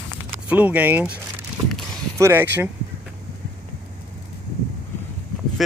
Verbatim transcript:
flu games, foot action.